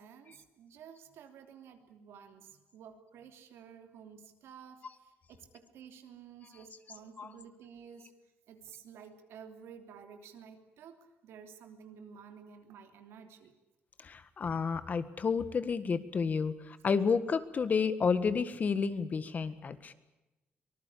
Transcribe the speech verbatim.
sense, just everything at once: work pressure, home stuff, expectations, responsibilities. It's like every direction I took, there's something demanding in my energy. Uh, I totally get to you. I woke up today already feeling behind actually.